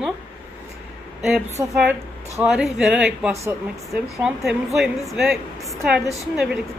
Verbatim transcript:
Ee, bu sefer tarih vererek başlatmak istedim. Şu an Temmuz ayındayız ve kız kardeşimle birlikte